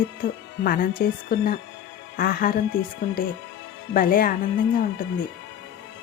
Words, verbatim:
మనం చేసుకున్న ఆహారం తీసుకుంటే భలే ఆనందంగా ఉంటుంది.